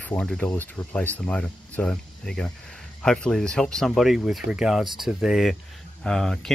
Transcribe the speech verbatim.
four hundred dollars to replace the motor. So there you go. Hopefully this helps somebody with regards to their uh,